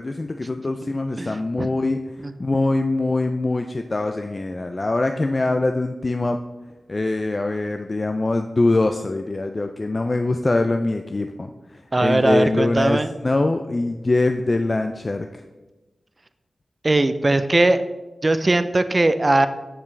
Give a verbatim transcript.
Yo siento que esos dos teams están muy, muy, muy, muy chetados en general. Ahora que me hablas de un team up, eh, a ver, digamos, dudoso, diría yo, que no me gusta verlo en mi equipo. A ver, a Entre ver, Luna cuéntame. Snow y Jeff de Landshark. Ey, pues es que yo siento que a